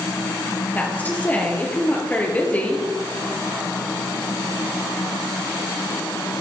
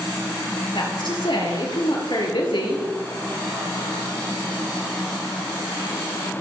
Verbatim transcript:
That's to say, if you're not very busy.